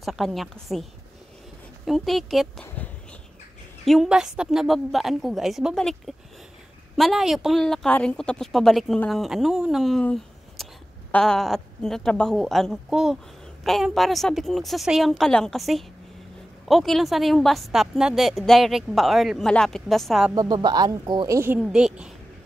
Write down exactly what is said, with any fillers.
sa kanya kasi yung ticket, yung bus stop na babaan ko guys, babalik, malayo pang lalakarin ko, tapos pabalik naman ng ano, ng uh, natrabahuan ko. Kaya para sabi ko, nagsasayang ka lang kasi okay lang sana yung bus stop na direct ba or malapit ba sa bababaan ko, eh hindi.